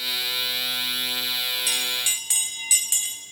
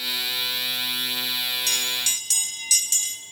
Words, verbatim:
(no speech)